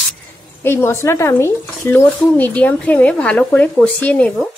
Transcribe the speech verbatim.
এই মশলাটা আমি লো টু মিডিয়াম ফ্লেমে ভালো করে কষিয়ে নেব।